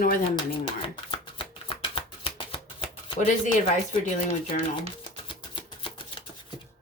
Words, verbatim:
Ignore them anymore. What is the advice for dealing with journal?